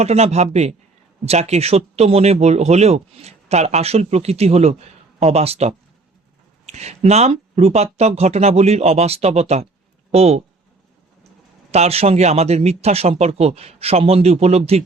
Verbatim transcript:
ঘটনা ভাববে যাকে সত্য মনে হলেও তার আসল প্রকৃতি হলো অবাস্তব। নাম রূপাত্মক ঘটনাবলীর অবাস্তবতা ও তার সঙ্গে আমাদের মিথ্যা সম্পর্ক সম্বন্ধে উপলব্ধির